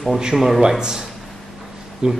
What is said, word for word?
on human rights. In